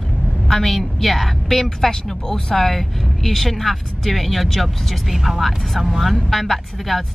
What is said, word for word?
I mean, yeah, being professional, but also you shouldn't have to do it in your job to just be polite to someone. Going back to the girl